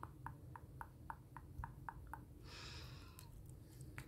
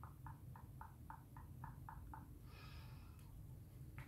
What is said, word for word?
(no speech)